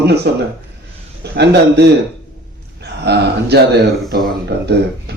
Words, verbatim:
சொன்னேன். அண்ட் வந்து அஞ்சாவது இருக்கட்டும், அண்ட் வந்து